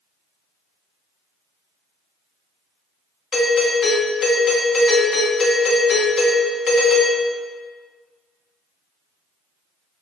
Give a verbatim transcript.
(no speech)